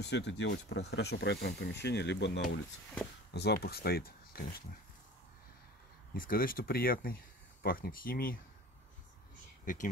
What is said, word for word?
Все это делать в хорошо проветриваемом помещении, либо на улице. Запах стоит, конечно. Не сказать, что приятный. Пахнет химией. Каким